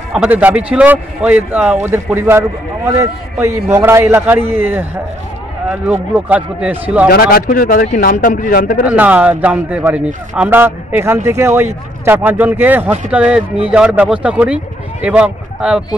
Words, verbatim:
আমাদের দাবি ছিল ওই ওদের পরিবার আমাদের ওই মগরা এলাকারই লোকগুলো কাজ করতে এসেছিল। যারা কাজ করছে তাদের কি নাম টাম কিছু জানতে পেরেছেন? না, জানতে পারিনি। আমরা এখান থেকে ওই চার পাঁচজনকে হসপিটালে নিয়ে যাওয়ার ব্যবস্থা করি এবং